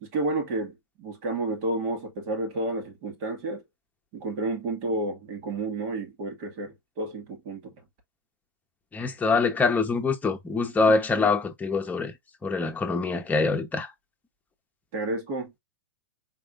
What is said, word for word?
Pues qué bueno que buscamos de todos modos, a pesar de todas las circunstancias, encontrar un punto en común, ¿no? Y poder crecer todos en conjunto. Listo, dale, Carlos, un gusto. Un gusto haber charlado contigo sobre, sobre la economía que hay ahorita. Te agradezco.